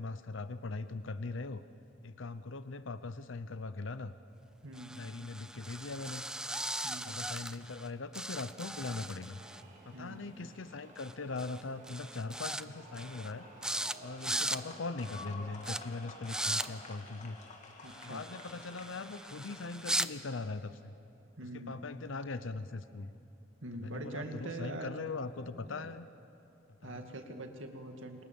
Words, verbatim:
Marks खराब है, पढ़ाई तुम कर नहीं रहे हो, एक काम करो अपने पापा से साइन करवा के लाना। डायरी में लिख के दे दिया मैंने, अगर साइन नहीं करवाएगा तो फिर आपको बुलाना पड़ेगा। पता नहीं किसके साइन करते रह रहा था, मतलब चार पाँच दिन से साइन हो रहा है और उसके पापा कॉल नहीं कर रहे मुझे, जबकि मैंने उसको लिखा कि आप कॉल कीजिए। बाद में पता चला यार वो खुद ही साइन करके लेकर आ रहा है तब से। उसके पापा एक दिन आ गए अचानक से स्कूल, बड़े चंट साइन कर रहे हो, आपको तो पता है आजकल के बच्चे बहुत चंट।